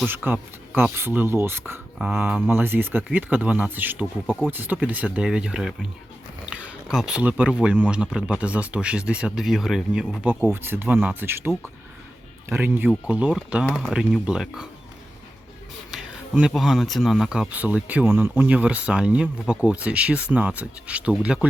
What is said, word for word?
Також кап, капсули лоск. А, малазійська квітка дванадцять штук. В упаковці сто п'ятдесят дев'ять гривень. Капсули Перволь можна придбати за сто шістдесят дві гривні. В упаковці дванадцять штук. Renew Color та Renew Black. Непогана ціна на капсули Кьонен універсальні. В упаковці шістнадцять штук для кольору.